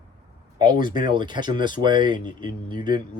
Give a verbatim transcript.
always been able to catch them this way, and, and you didn't